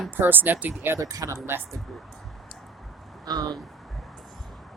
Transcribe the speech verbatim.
person after the other kind of left the group. Um,